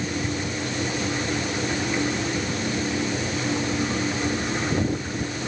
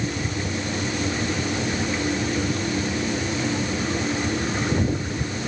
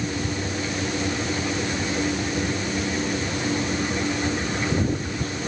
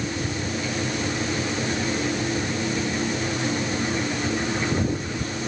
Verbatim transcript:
(no speech)